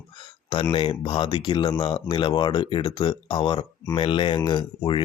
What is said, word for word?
തന്നെ ബാധിക്കില്ലെന്ന നിലപാട് എടുത്ത് അവർ മെല്ലെ അങ്ങ് ഒഴിവാക്കി.